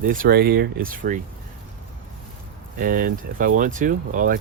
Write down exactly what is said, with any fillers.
This right here is free. And if I want to, all I